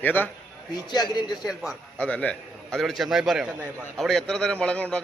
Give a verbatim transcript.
ഏതാ? Peechi agri industrial park. അതല്ലേ, അതിവിടെ ചെന്നായിപ്പാറയാണ്. അവിടെ എത്ര തരം വളങ്ങളുണ്ടാക്കും?